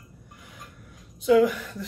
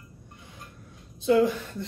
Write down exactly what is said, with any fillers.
So the